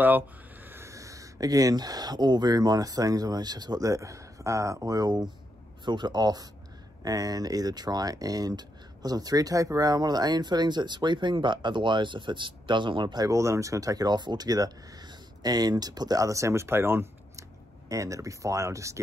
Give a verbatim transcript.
Well, again, all very minor things. I just have to put that uh, oil filter off and either try and put some thread tape around one of the A N fittings that's sweeping, but otherwise if it doesn't want to play ball, then I'm just going to take it off altogether and put the other sandwich plate on, and that'll be fine. I'll just get